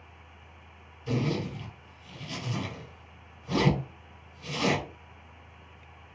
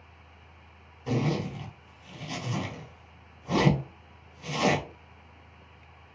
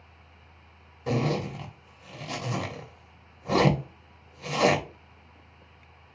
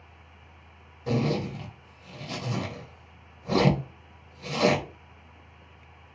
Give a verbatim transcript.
(no speech)